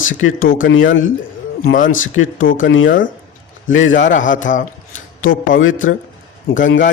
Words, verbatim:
मांस की टोकनियाँ मांस की टोकनियाँ ले जा रहा था तो पवित्र गंगा